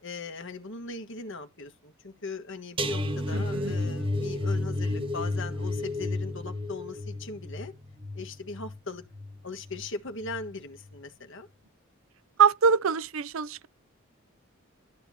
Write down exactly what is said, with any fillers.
Eee, hani, bununla ilgili ne yapıyorsun? Çünkü, hani, bir noktada, eee, bir ön hazırlık, bazen o sebzelerin dolapta olması için bile, işte, bir haftalık alışveriş yapabilen biri misin mesela? Haftalık alışveriş alışkanlığı